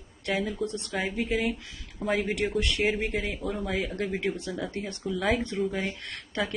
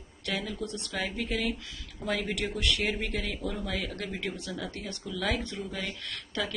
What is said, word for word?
channel को subscribe भी करें, हमारी वीडियो को शेयर भी करें और हमारी अगर वीडियो पसंद आती है उसको लाइक जरूर करें ताकि